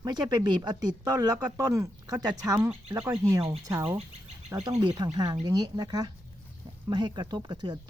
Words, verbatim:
ไม่ใช่ไปบีบเอาติดต้นแล้วก็ต้นเขาจะช้ำแล้วก็เหี่ยวเฉาเราต้องบีบห่างๆอย่างนี้นะคะไม่ให้กระทบกระเทือน